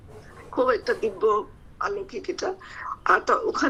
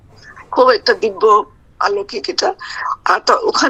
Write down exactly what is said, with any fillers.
খুব একটা দিব্য আলোকিক এটা। আর ওখানে